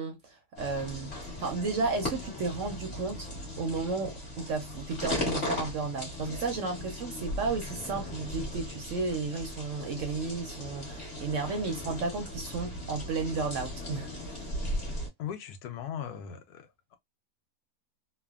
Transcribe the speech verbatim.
Euh, enfin, déjà, est-ce que tu t'es rendu compte au moment où tu étais en train de faire un burn-out? Donc ça, j'ai l'impression que c'est pas aussi simple d'éviter, tu sais, les gens ils sont aigris, ils sont énervés, mais ils se rendent pas compte qu'ils sont en pleine burn-out. Oui, justement, euh,